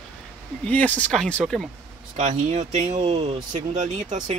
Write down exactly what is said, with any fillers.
E esses carrinhos seu, que irmão? Os carrinhos eu tenho segunda linha, tá saindo